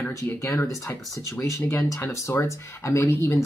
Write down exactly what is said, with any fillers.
energy again, or this type of situation again, Ten of Swords, and maybe even